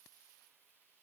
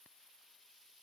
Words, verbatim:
(no speech)